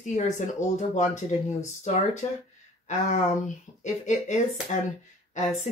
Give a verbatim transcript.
years and older wanted a new starter. Um, if it is an uh,